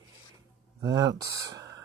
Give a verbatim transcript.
That's